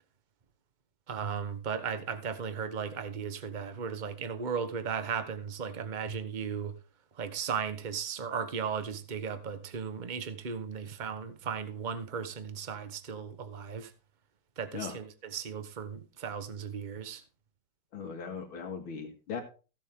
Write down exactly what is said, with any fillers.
Um, but I've, I've definitely heard like ideas for that, where it's like in a world where that happens, like imagine you like scientists or archaeologists dig up a tomb, an ancient tomb, and they found find one person inside still alive, that this Yeah. tomb's been sealed for thousands of years. Oh, that would, that would be that.